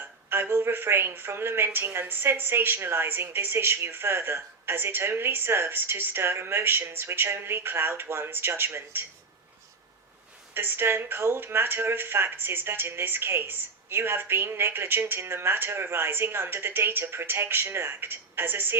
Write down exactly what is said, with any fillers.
I will refrain from lamenting and sensationalizing this issue further, as it only serves to stir emotions which only cloud one's judgment. The stern cold matter of facts is that in this case, you have been negligent in the matter arising under the Data Protection Act, as a